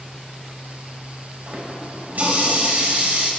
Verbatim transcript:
(no speech)